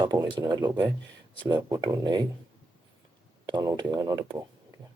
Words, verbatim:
ပုံလေးဆိုတော့အဲ့လိုပဲ select photo နဲ့ download တွေကတော့တော့ပုံ